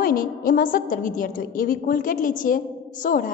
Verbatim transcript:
હોય ને એમાં સત્તર વિદ્યાર્થીઓ, એવી કુલ કેટલી છે? સોળ